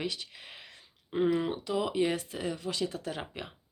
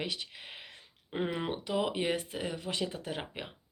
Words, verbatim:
wejść, to jest właśnie ta terapia.